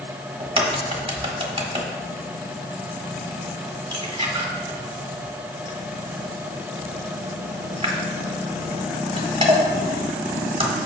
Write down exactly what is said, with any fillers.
(no speech)